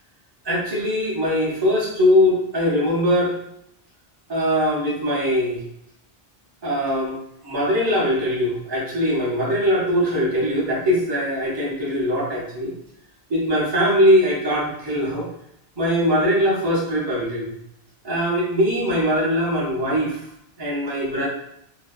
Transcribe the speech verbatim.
Actually, my first tour I remember uh, with my um, mother-in-law. I will tell you. Actually, my mother-in-law tour I will tell you. That is, uh, I can tell you a lot actually. With my family, I can't tell now. My mother-in-law first trip I will tell you. Uh, with me, my mother-in-law, my wife, and my brother.